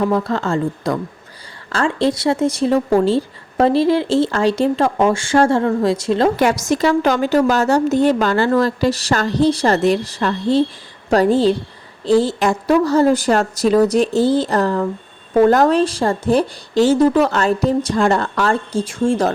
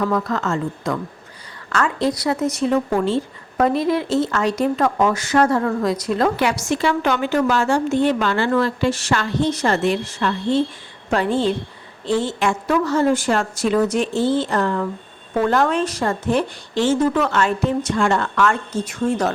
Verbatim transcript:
মাখা আলুর দম, আর এর সাথে ছিল পনির। পনিরের এই আইটেমটা অসাধারণ হয়েছিল। ক্যাপসিকাম, টমেটো, বাদাম দিয়ে বানানো একটা শাহি স্বাদের শাহি পনির, এই এত ভালো স্বাদ ছিল যে এই পোলাওয়ের সাথে এই দুটো আইটেম ছাড়া আর কিছুই দরকার